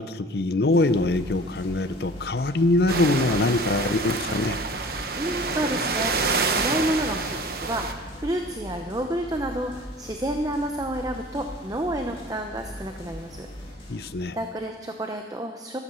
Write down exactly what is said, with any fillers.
時脳への影響を考えると代わりになるものは何かありますかね。そうですね。辛いもののはフルーツやヨーグルトなど自然な甘さを選ぶと脳への負担が少なくなります。いいですね。ダークチョコレートをしょっ